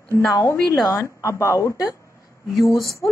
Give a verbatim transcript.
Now we learn about useful